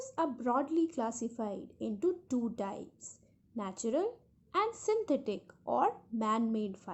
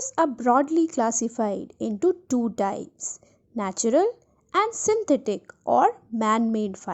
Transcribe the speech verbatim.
are broadly classified into two types, natural and synthetic or man-made fibers.